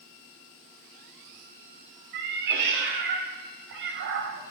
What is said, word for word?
(no speech)